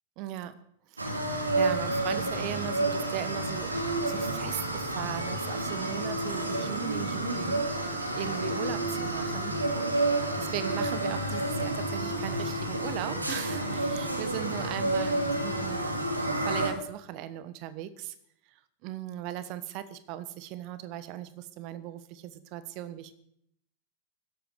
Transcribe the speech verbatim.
Ja. Ja, mein Freund ist ja eh immer so, dass der immer so so festgefahren ist auf so Monate wie Juni, Juli irgendwie Urlaub zu machen. Deswegen machen wir auch dieses Jahr tatsächlich keinen richtigen Urlaub. Wir sind nur einmal 'n verlängertes Wochenende unterwegs, hm, weil das sonst zeitlich bei uns nicht hinhaute, weil ich auch nicht wusste meine berufliche Situation, wie ich